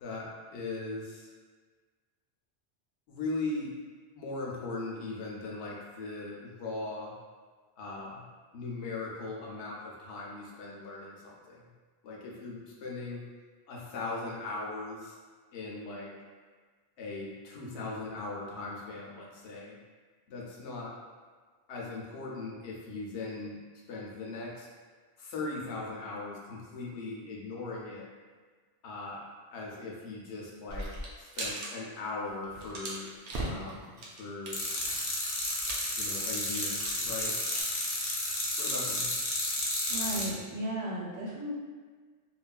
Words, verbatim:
that is really more important even than like the raw um, numerical amount of time you spend learning something. Like if you're spending a thousand hours in like a two thousand hour time span, let's say, that's not as important if you then spend the next thirty thousand hours completely ignoring it, uh, as if you just like spent an hour for, um, for, you know, a year, right? What about you? Right. Yeah. Definitely.